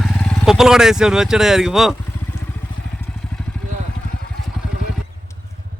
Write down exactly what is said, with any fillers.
కుప్పలు కూడా వేసేవాడు వచ్చాడు గారికి పో.